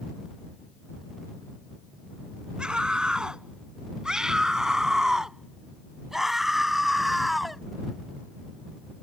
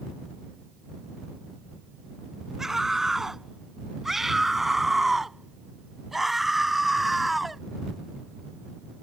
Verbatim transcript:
(no speech)